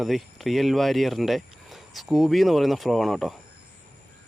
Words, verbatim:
അത് real വാരിയറിൻ്റെ Scooby എന്ന് പറയുന്ന ഫ്രോ ആണ് കേട്ടോ.